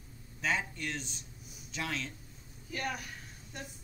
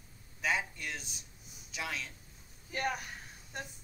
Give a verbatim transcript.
That is giant. Yeah, that's